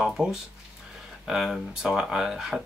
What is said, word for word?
examples. Um, so I, I had